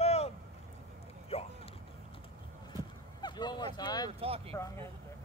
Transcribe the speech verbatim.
You want more time? We're talking.